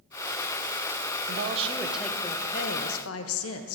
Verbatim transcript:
And all she would take for the pay is five cents.